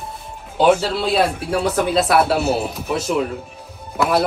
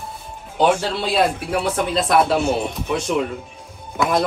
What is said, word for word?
Order mo yan. Tingnan mo sa Lazada mo. For sure. Pangalawa.